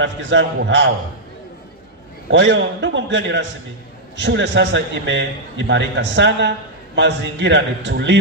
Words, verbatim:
Rafiki zangu hawa. Kwa hiyo ndugu mgeni rasmi, shule sasa imeimarika sana, mazingira ni tulivu.